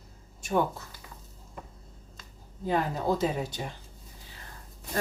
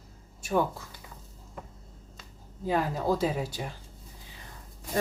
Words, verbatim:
Çok. Yani o derece.